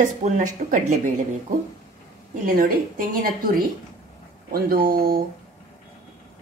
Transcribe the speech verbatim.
ಸ್ಪೂನ್ನಷ್ಟು ಕಡಲೆಬೇಳೆ ಬೇಕು. ಇಲ್ಲಿ ನೋಡಿ ತೆಂಗಿನ ತುರಿ ಒಂದು